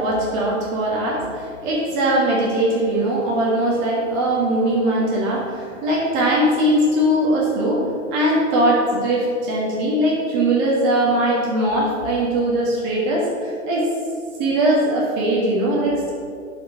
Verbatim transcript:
watch clouds for hours. It's a meditative, you know, almost like a moving mandala. Like time seems to uh, slow and thoughts drift gently. Like jewelers uh, might morph into the straightest. Like seers uh, fade, you know, like